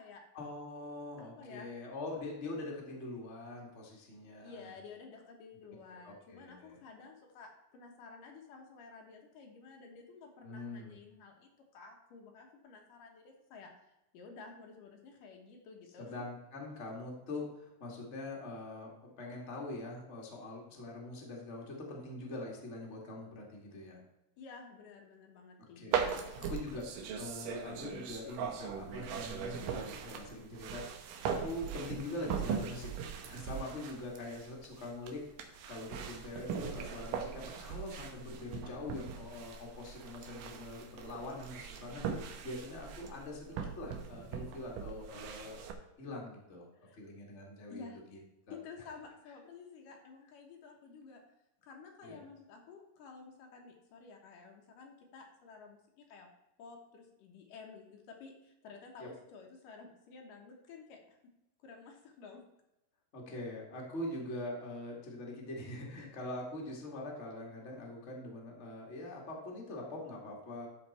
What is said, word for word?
Kayak, Oh, apa ya oke. Oh, dia dia udah deketin duluan posisinya. Iya, dia udah deketin Oke duluan, oke. cuman aku kadang suka penasaran aja sama selera dia tuh kayak gimana, dan dia tuh nggak pernah Mmm. nanyain hal itu ke aku, makanya aku penasaran. Jadi aku kayak, ya udah modus-modusnya kayak gitu, gitu. Sedangkan kamu tuh maksudnya, eee, pengen tahu ya, eee, soal selera musik dan segala macam itu penting jugalah istilahnya buat kamu berarti gitu ya? Iya, bener bener banget kayak Oke, gitu. aku juga, So just eee, sit and aku so juga just ini cross your sama recross your legs sebenarnya if you like. kayak sering cerita, aku penting juga lagi belajar musik. Sama aku juga kayak su suka ngulik kalau di Pinterest tuh selera musiknya kalau sampai berbeda jauh yang, eee, opposite macam ber berlawanan gitu banget, biasanya aku ada sedikitlah, eee, ilfil atau, eee, hilang gitu, eee, feeling-nya dengan cewek Iya, itu, gitu. itu sama sama persis sih, Kak, emang kayak gitu aku juga. Karena kayak Iya. maksud aku kalau misalkan nih, sorry ya, kayak misalkan kita selera musiknya kayak pop, terus E-D-M gitu-gitu, tapi ternyata tahu Yap. si cowok itu selera musiknya dangdut kan kayak kurang masuk dong. Oke, aku juga, eee, cerita dikit jadi kalau aku justru malah kadang-kadang aku kan demen, eee, ya apa pun itulah, pop nggak apa-apa